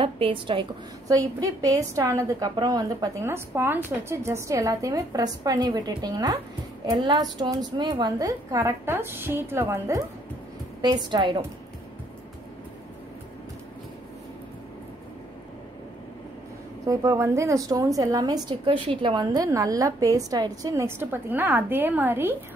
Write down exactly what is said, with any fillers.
Paste ஆயிக்கும். So இப்படி paste ஆனதுக்கு அப்புறம் வந்து பார்த்தீங்கன்னா ஸ்பாஞ்ச் வச்சு ஜஸ்ட் எல்லாத்தையுமே ப்ரெஸ் பண்ணி விட்டுட்டிங்கன்னா எல்லா ஸ்டோன்ஸுமே வந்து கரெக்டாக ஷீட்டில் வந்து பேஸ்ட் ஆகிடும். ஸோ இப்போ வந்து இந்த ஸ்டோன்ஸ் எல்லாமே ஸ்டிக்கர் ஷீட்டில் வந்து நல்லா பேஸ்ட் ஆகிடுச்சு. நெக்ஸ்ட்டு பார்த்தீங்கன்னா அதே மாதிரி